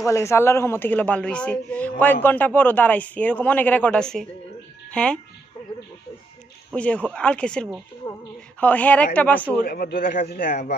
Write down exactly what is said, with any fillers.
বলে গেছে আল্লাহর রহমতে গেলো ভালো হয়েছে কয়েক ঘন্টা পরও দাঁড়াইছে এরকম অনেক রেকর্ড আছে হ্যাঁ ওই যে আল কেসের বউ হ্যাঁ একটা বাসুর